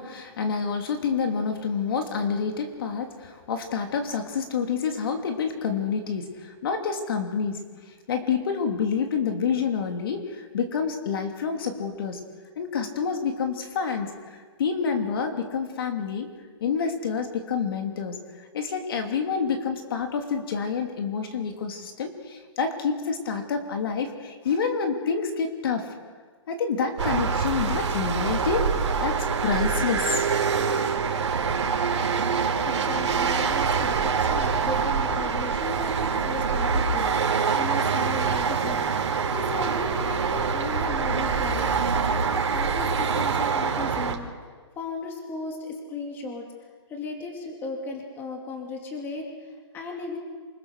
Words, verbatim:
And I also think that one of the most underrated parts of startup success stories is how they build communities, not just companies. Like people who believed in the vision early becomes lifelong supporters, and customers becomes fans, team member become family, investors become mentors. It's like everyone becomes part of the giant emotional ecosystem that keeps the startup alive even when things get tough. I think that connection, that loyalty, that's priceless. Exactly. And when startups start getting recognition for things they started with, investment in marketing, they celebrate it like annual wedding collections. Artists become magazine. Founders post screenshots. Relatives uh, can uh, congratulate, and even